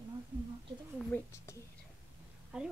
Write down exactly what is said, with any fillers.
Nothing up to the rich kid.